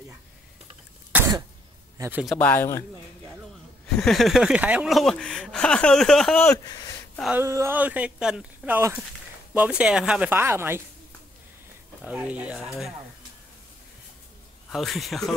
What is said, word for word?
Học sinh cấp ba không à? Gãy không luôn à? Ừ ơi thiệt tình đâu bom xe hai mày phá hả mày? Ừ ơi. Ừ.